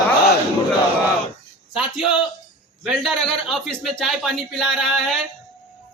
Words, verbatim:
साथियों, वेल्डर अगर ऑफिस में चाय पानी पिला रहा है